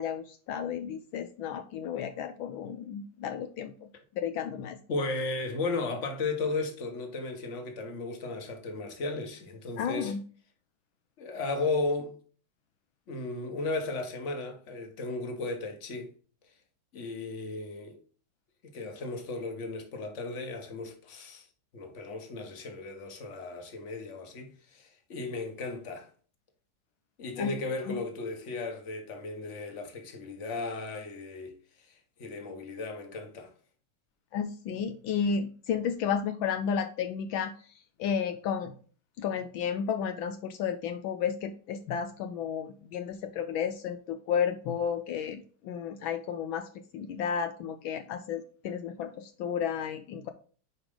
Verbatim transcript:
haya gustado y dices, no, aquí me voy a quedar por un largo tiempo dedicándome a esto? Pues bueno, aparte de todo esto, no te he mencionado que también me gustan las artes marciales. Y Ah, entonces hago mm, una vez a la semana, eh, tengo un grupo de tai chi y, y que hacemos todos los viernes por la tarde, hacemos, pues, nos pegamos unas sesiones de dos horas y media o así, y me encanta. Y tiene que ver con lo que tú decías de también de la flexibilidad y de, y de movilidad, me encanta. así. ¿Y sientes que vas mejorando la técnica eh, con, con el tiempo, con el transcurso del tiempo? ¿Ves que estás como viendo ese progreso en tu cuerpo, que mm, hay como más flexibilidad, como que haces, tienes mejor postura en, en cuanto